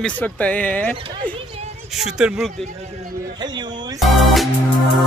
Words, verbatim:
इस वक्त आए हैं शुतुरमुर्ग देखने के लिए। हेलो।